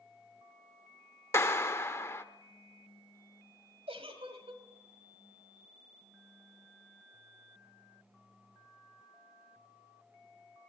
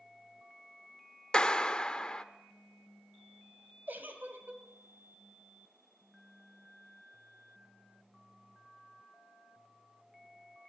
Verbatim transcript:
(no speech)